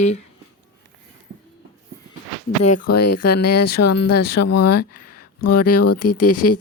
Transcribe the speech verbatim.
দেখো এখানে সন্ধ্যার সময় ঘরে অতিথি এসেছে।